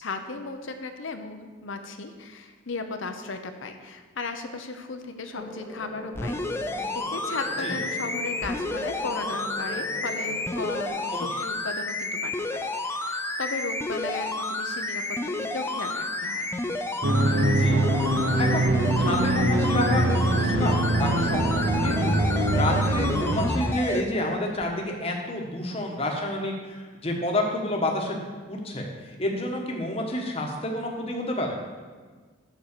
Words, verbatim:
ছাদে মৌচাক রাখলে মৌমাছি নিরাপদ আশ্রয়টা পায় আর আশেপাশের ফুল থেকে সবচেয়ে খাবারও পায়। এতে ছাদ বাগান ও শহরের গাছপালায় পরাগায়ন বাড়ে, ফলে ফল ও সবজির উৎপাদনও কিন্তু বাড়তে পারে। তবে রোগবালাই আর পরিবেশের নিরাপত্তার দিকেও খেয়াল রাখতে হয়। জি। এখন ছাদে মৌমাছি বাগান বুঝলাম, তার সম্পর্কে রাতে মৌমাছি যে এই যে আমাদের চারদিকে এত দূষণ, রাসায়নিক যে পদার্থগুলো বাতাসে উঠছে, এর জন্য কি মৌমাছির স্বাস্থ্যে কোনো ক্ষতি হতে পারে?